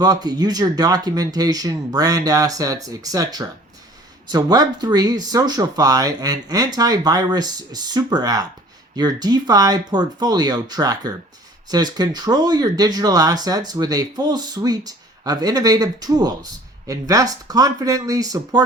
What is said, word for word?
book, user documentation, brand assets, et cetera. So Web three, SocialFi, an antivirus super app, your DeFi portfolio tracker. It says control your digital assets with a full suite of innovative tools. Invest confidently, support